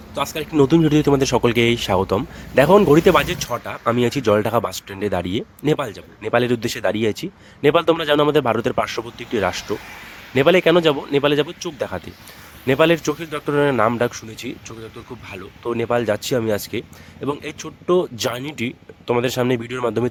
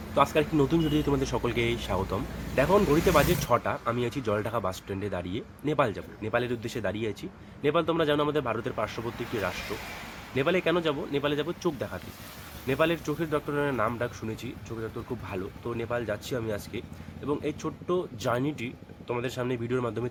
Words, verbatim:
তো আজকাল একটি নতুন ভিডিওতে তোমাদের সকলকে স্বাগতম। দেখো ঘড়িতে বাজে ছটা, আমি আছি জলঢাকা বাস স্ট্যান্ডে দাঁড়িয়ে নেপাল যাব। নেপালের উদ্দেশ্যে দাঁড়িয়ে আছি। নেপাল তোমরা জানো আমাদের ভারতের পার্শ্ববর্তী একটি রাষ্ট্র। নেপালে কেন যাব? নেপালে যাব চোখ দেখাতে। নেপালের চোখের ডক্টরের নাম ডাক শুনেছি, চোখের ডক্টর খুব ভালো। তো নেপাল যাচ্ছি আমি আজকে, এবং এই ছোট্ট জার্নিটি তোমাদের সামনে ভিডিওর মাধ্যমে